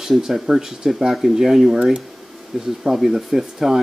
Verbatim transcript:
since I purchased it back in January. This is probably the fifth time.